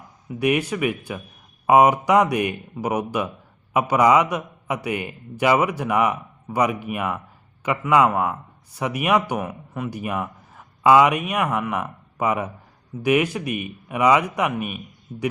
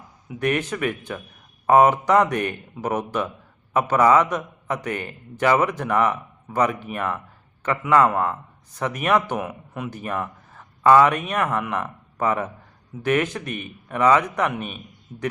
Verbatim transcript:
ਦੇਸ਼ ਵਿੱਚ ਔਰਤਾਂ ਦੇ ਵਿਰੁੱਧ ਅਪਰਾਧ ਅਤੇ ਜ਼ਬਰ ਜਨਾਹ ਵਰਗੀਆਂ ਘਟਨਾਵਾਂ ਸਦੀਆਂ ਤੋਂ ਹੁੰਦੀਆਂ ਆ ਰਹੀਆਂ ਹਨ, ਪਰ ਦੇਸ਼ ਦੀ ਰਾਜਧਾਨੀ